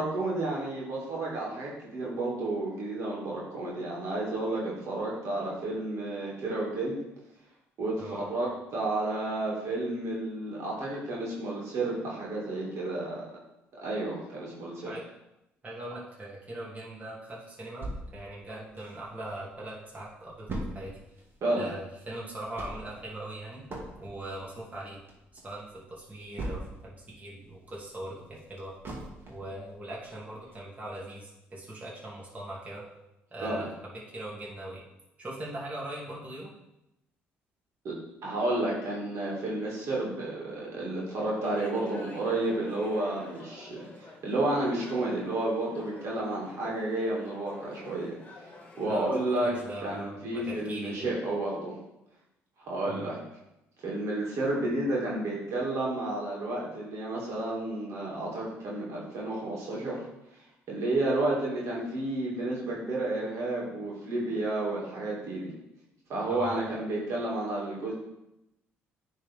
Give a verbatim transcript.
كوميدي يعني بتفرج على حاجات كتير برضو جديدة من برا الكوميدي. يعني عايز اقولك اتفرجت على فيلم كيرة والجن، اه. واتفرجت على فيلم ال... اعتقد كان اسمه السرب، حاجة زي كده. ايوه كان اسمه السرب. عاي- عايز اقول لك آه، كيرة والجن ده دخلت السينما، يعني بجد من احلى ثلاث ساعات قضيتهم في حياتي. فعلا. آه، الفيلم بصراحة معمول حلو قوي يعني، ومصروف عليه سواء في التصوير أو في التمثيل، والقصة برضه كانت حلوة، و- والأكشن برضه كان بتاعه لذيذ، متحسوش أكشن مصطنع كده. آه، فعلا. حبيت كيرة والجن أوي. شفت أنت حاجة قريب برضه غيره؟ هقول لك كان فيلم السرب اللي اتفرجت عليه برضه من قريب، اللي هو مش اللي هو انا مش كوميدي، اللي هو برضه بيتكلم عن حاجة جاية من الواقع شوية. لا واقول لك مشفتوش ده، كان ما في فيلم تحكيلي كده. شقه برضه. هقول مم. لك فيلم السرب دي ده كان بيتكلم على الوقت اللي هي مثلا اعتقد كان من ألفين وخمستاشر، اللي هي الوقت اللي كان فيه بنسبة كبيرة ارهاب وفي ليبيا والحاجات دي دي. فهو اه. انا كان بيتكلم على الجزء